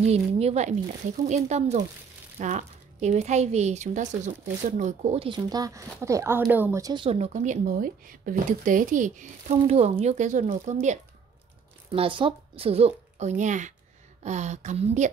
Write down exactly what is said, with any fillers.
Nhìn như vậy mình đã thấy không yên tâm rồi. Đó, thì thay vì chúng ta sử dụng cái ruột nồi cũ thì chúng ta có thể order một chiếc ruột nồi cơm điện mới. Bởi vì thực tế thì thông thường như cái ruột nồi cơm điện mà shop sử dụng ở nhà, à, cắm điện